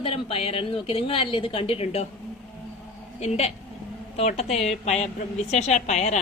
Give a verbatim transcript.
തരം പയറാണ്. നോക്കി നിങ്ങളല്ലേ ഇത് കണ്ടിട്ടുണ്ടോ? എൻ്റെ തോട്ടത്തെ പയർ വിശേഷ പയറാണ്.